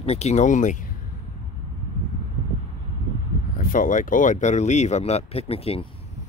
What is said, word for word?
picnicking only. I felt like, oh, I'd better leave. I'm not picnicking.